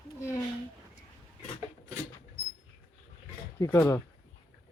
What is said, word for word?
কি করো?